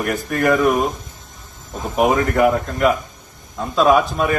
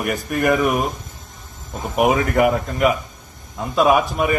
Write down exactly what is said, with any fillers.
ఒక ఎస్పీ గారు ఒక పౌరుడికి ఆ రకంగా అంత రాచమర్యాద